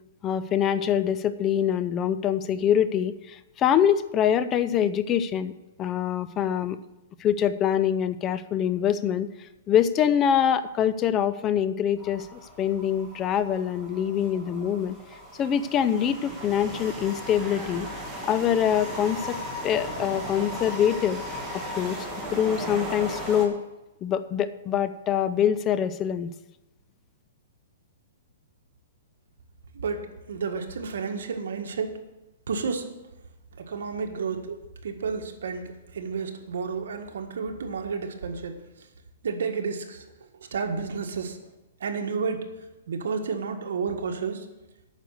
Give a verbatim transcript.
uh, financial discipline, and long term security, families prioritize education, uh, fam- future planning, and careful investment. Western uh, culture often encourages spending, travel, and living in the moment, so which can lead to financial instability. Our uh, concept, uh, uh, conservative approach, through sometimes slow, but, but uh, builds a resilience. But the Western financial mindset pushes economic growth. People spend, invest, borrow, and contribute to market expansion. They take risks, start businesses, and innovate because they're not overcautious.